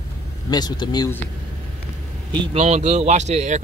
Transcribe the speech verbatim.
mess with the music. Heat blowing good. Watch the air